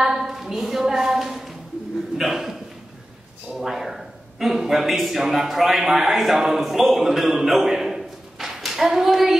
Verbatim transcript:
Me feel bad? No. Liar. Hmm, well, at least I'm not crying my eyes out on the floor in the middle of nowhere. And what are you